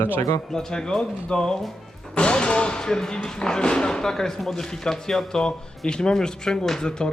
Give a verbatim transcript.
Dlaczego? No, dlaczego? No, no bo stwierdziliśmy, że jak taka jest modyfikacja, to jeśli mamy już sprzęgło od Zetora,